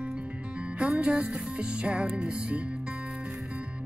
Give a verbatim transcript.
I'm just a fish out in the sea.